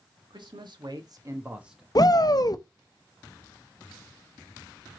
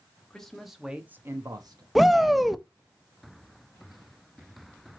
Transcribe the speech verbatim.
Christmas waits in Boston. Woo!